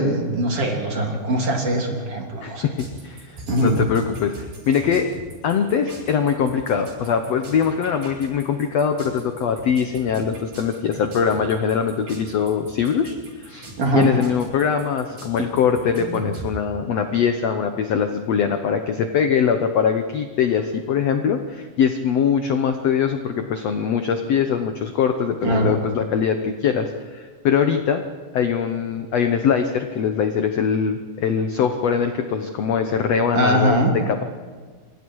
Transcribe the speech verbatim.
no sé, o sea, ¿cómo se hace eso, por ejemplo? No sé. No te preocupes. Mira que antes era muy complicado. O sea, pues digamos que no era muy, muy complicado, pero te tocaba a ti diseñarlo, entonces te metías al programa. Yo generalmente utilizo ZBrush. Ajá. Y en ese mismo programa, como el corte, le pones una, una pieza, una pieza la haces booleana para que se pegue, la otra para que quite y así, por ejemplo. Y es mucho más tedioso porque pues son muchas piezas, muchos cortes, dependiendo de pues, la calidad que quieras. Pero ahorita hay un, hay un slicer, que el slicer es el, el software en el que tú haces como ese rebanado de capa.